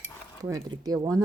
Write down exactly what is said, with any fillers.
보여드릴게요. 원